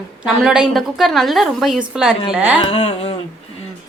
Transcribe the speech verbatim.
நம்மளோட இந்த குக்கர் நல்லா ரொம்ப யூஸ்ஃபுல்லா இருக்குல்ல.